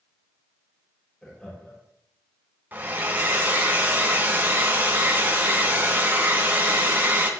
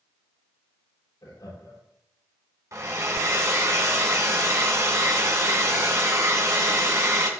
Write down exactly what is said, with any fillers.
Certo.